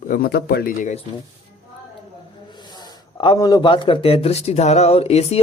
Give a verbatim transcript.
मतलब पढ़ लीजिएगा इसमें। अब हम लोग बात करते हैं दृष्टि धारा और एसी